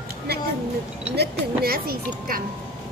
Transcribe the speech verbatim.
นึกถึงนึกถึงเนื้อสี่สิบกรัม